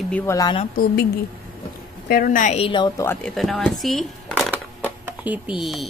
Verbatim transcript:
Wala nang tubig eh. Pero nailaw to. At ito naman si Kitty.